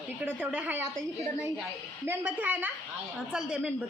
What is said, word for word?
तिकडं तेवढे आहे, आता इकडं नाही. मेणबत्ती आहे ना, चल दे मेणबत्ती.